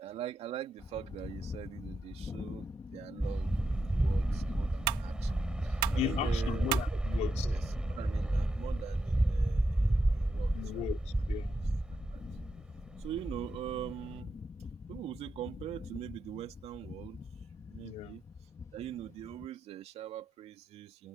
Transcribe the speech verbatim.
I like I like the fact that you said, you know, they show their love in words more than in action. In And action more uh, than words. yes, more than in uh, more than in uh, in words. Words, yeah. Actually. So you know, um, people will say compared to maybe the Western world, Yeah. maybe that you know they always uh, shower praises, you